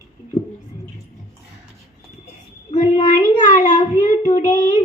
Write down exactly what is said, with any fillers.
Good morning all of you. Today is